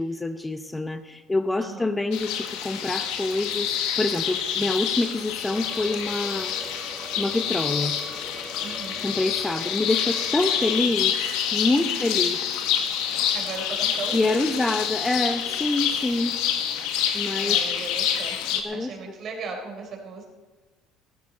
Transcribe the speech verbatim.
usa disso, né. Eu gosto também de, tipo, comprar coisas por exemplo, minha última aquisição foi uma uma vitrola. Uhum. Comprei sábado, me deixou tão feliz, muito feliz. Agora tá comprando? E era usada. É, sim, sim. Mas Achei muito legal conversar com você.